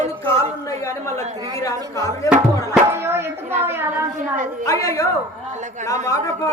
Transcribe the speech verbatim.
కాళ్ళు ఉన్నాయి కానీ మళ్ళీ తిరిగి రాను కాళ్ళు అయ్యో నా మాట